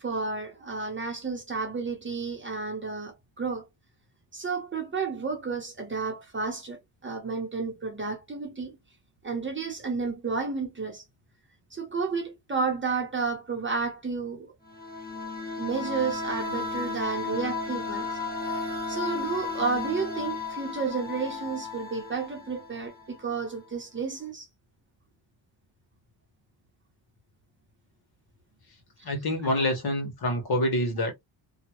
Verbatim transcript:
for uh, national stability and uh, growth. So, prepared workers adapt faster, uh, maintain productivity, and reduce unemployment risk. So, COVID taught that uh, proactive measures are better than reactive ones. So, do, uh, do you think future generations will be better prepared because of these lessons? I think one lesson from COVID is that